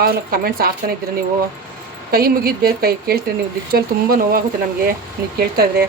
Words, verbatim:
ಆಗ ಕಮೆಂಟ್ಸ್ ಆಗ್ತಾನೆ ಇದ್ದೀರ ನೀವು. ಕೈ ಮುಗಿದು ಬೇರೆ ಕೈ ಕೇಳ್ತೀರಿ ನೀವು. ನಿಜವಾಗ್ಲೂ ತುಂಬ ನೋವಾಗುತ್ತೆ ನಮಗೆ ನೀವು ಕೇಳ್ತಾ ಇದ್ರೆ.